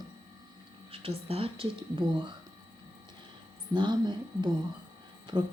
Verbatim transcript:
що значить Бог. З нами Бог.